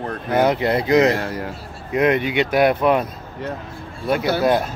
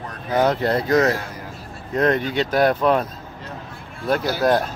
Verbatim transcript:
Work, okay, good. Yeah, yeah. Good, you get to have fun. Yeah. Look Sometimes. at that.